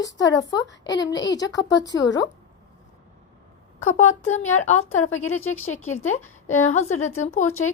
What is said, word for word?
Üst tarafı elimle iyice kapatıyorum. Kapattığım yer alt tarafa gelecek şekilde hazırladığım poğaçayı